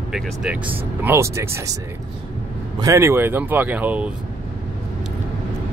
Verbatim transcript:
biggest dicks. The most dicks, I say. But anyway, them fucking hoes.